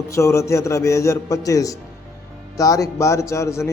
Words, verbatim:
ઉત્સવ રથયાત્રા બે હજાર પચીસ તારીખ બાર ચાર શનિ